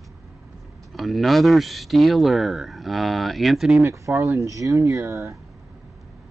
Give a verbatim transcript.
Another Steeler, uh, Anthony McFarland Junior